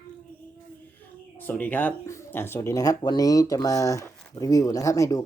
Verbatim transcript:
สวัสดีครับอ่าสวัสดีนะครับวันนี้จะมารีวิวนะครับให้ดู